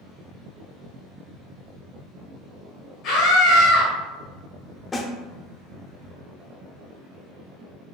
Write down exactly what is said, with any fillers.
(no speech)